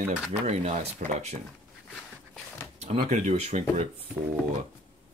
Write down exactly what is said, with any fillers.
And a very nice production. I'm not going to do a shrink rip for